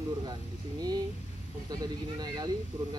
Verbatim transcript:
Mundurkan di sini, kalau kita tadi gini naik kali, turunkan